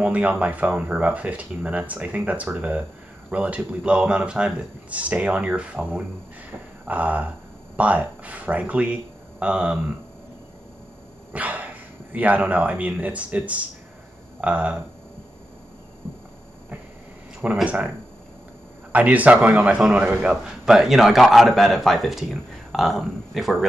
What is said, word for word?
only on my phone for about fifteen minutes. I think that's sort of a relatively low amount of time to stay on your phone. Uh, but frankly, um, yeah, I don't know. I mean, it's, it's, uh, what am I saying? I need to stop going on my phone when I wake up. But, you know, I got out of bed at five fifteen, um, if we're really